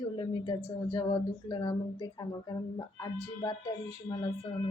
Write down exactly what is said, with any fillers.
ठेवलं मी त्याचं जेव्हा दुखलं ना मग ते खाणं कारण अजिबात त्या दिवशी मला सहन